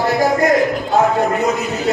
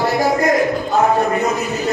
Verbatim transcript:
विरोधी